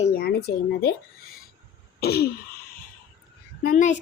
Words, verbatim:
ചെയ്യുന്നത്. നന്നായി